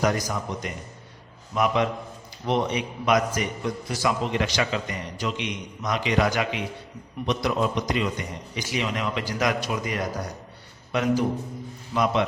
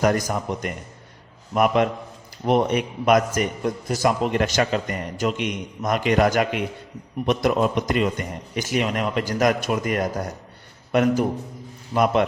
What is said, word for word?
धारी सांप होते हैं, वहाँ पर वो एक बात से कुछ सांपों की रक्षा करते हैं जो कि वहाँ के राजा के पुत्र और पुत्री होते हैं, इसलिए उन्हें वहाँ पर जिंदा छोड़ दिया जाता है। परंतु वहाँ पर